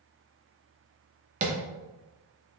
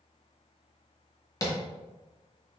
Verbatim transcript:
(no speech)